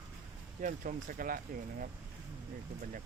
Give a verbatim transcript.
เยี่ยมชมสักการะอยู่นะครับนี่คือบรรยากาศ